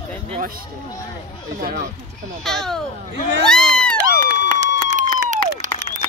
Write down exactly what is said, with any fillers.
Crushed it. He's out. Come on, bud. Oh. He's out.